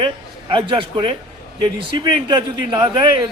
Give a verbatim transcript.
adjust করে যে রিসিপিয়েন্টটা যদি না দেয়